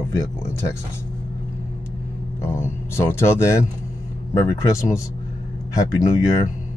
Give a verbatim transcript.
vehicle in Texas. Um, so until then, Merry Christmas, Happy New Year.